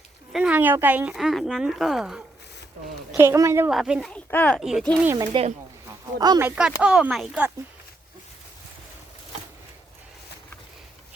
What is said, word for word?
เส้นทางยาวไกลอ่ะงั้นก็เคก็ไม่ได้ว่าไปไหนก็อยู่ที่นี่เหมือนเดิมโอ้ my god โอ้ my god